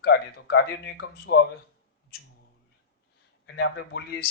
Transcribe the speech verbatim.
કાર્ય, તો કાર્યનું એકમ શું આવે? જૂલ. એને આપણે બોલીએ